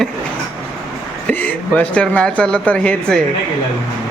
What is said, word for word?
First year नाही चाललं तर हेच आहे.